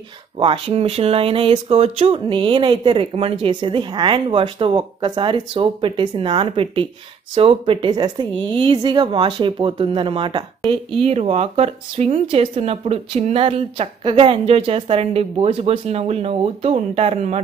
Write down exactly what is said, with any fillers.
Washing మిషన్లో అయినా వేసుకోవచ్చు. నేనైతే రికమెండ్ చేసేది హ్యాండ్ వాష్తో ఒక్కసారి సోప్ పెట్టేసి నానపెట్టి సోప్ పెట్టేసేస్తే ఈజీగా వాష్ అయిపోతుంది అనమాట. ఈ వాకర్ స్వింగ్ చేస్తున్నప్పుడు చిన్నారులు చక్కగా ఎంజాయ్ చేస్తారండి. బోసి బోసి నవ్వులు నవ్వుతూ ఉంటారనమాట.